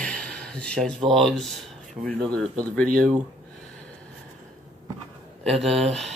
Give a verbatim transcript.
This is Shines Vlogs. Another another video, and uh.